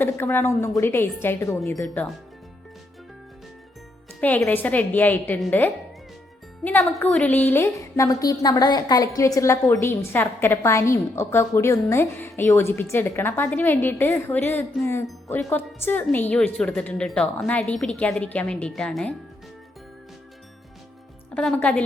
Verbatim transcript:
വറുത്തെടുക്കുമ്പോഴാണ് ഒന്നും കൂടി ടേസ്റ്റ് ആയിട്ട് തോന്നിയത് കേട്ടോ. ഇപ്പം ഏകദേശം റെഡി ആയിട്ടുണ്ട്. ഇനി നമുക്ക് ഉരുളിയിൽ നമുക്ക് ഈ നമ്മുടെ കലക്കി വെച്ചിട്ടുള്ള പൊടിയും ശർക്കരപ്പാനിയും ഒക്കെ കൂടി ഒന്ന് യോജിപ്പിച്ചെടുക്കണം. അപ്പോൾ അതിന് വേണ്ടിയിട്ട് ഒരു ഒരു കുറച്ച് നെയ്യ് ഒഴിച്ചു കൊടുത്തിട്ടുണ്ട് കേട്ടോ, ഒന്ന് അടി പിടിക്കാതിരിക്കാൻ വേണ്ടിയിട്ടാണ്. അപ്പോൾ നമുക്കതിൽ